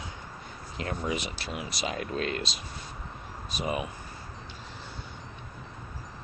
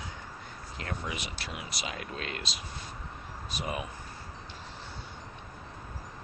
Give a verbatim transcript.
camera isn't turned sideways. So